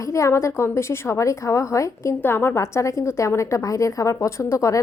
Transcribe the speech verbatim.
বাইরে আমাদের কম বেশি সবারই খাওয়া হয়, কিন্তু আমার বাচ্চারা কিন্তু তেমন একটা বাইরের খাবার পছন্দ করে না।